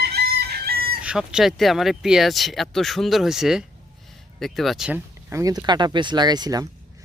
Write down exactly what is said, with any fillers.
সবচাইতে আমার এই পেঁয়াজ এত সুন্দর হয়েছে দেখতে পাচ্ছেন। আমি কিন্তু কাটা পেঁয়াজ লাগাইছিলাম,